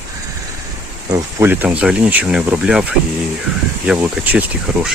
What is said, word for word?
В полі там взагалі нічим не обробляв і яблука чисті, хороші.